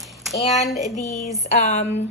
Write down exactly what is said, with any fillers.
and these um,